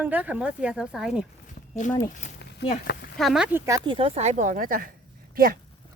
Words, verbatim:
เด้อค่ะมอเสียเสาซ้ายนี่เห็นมั้ยนี่เนี่ยถามมาพิกัดที่เสาซ้ายบอกนะจ๊ะเพียง